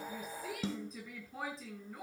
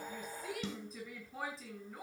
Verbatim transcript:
You seem to be pointing north.